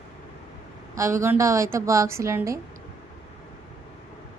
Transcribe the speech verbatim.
అవి కూడా అవైతే బాక్సులు అండి.